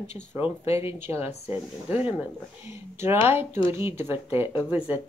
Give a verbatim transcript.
branches from pharyngeal ascending. Do you remember? Try to read the te with the